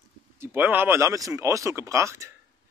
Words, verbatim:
Die Bäume haben wir damit zum Ausdruck gebracht,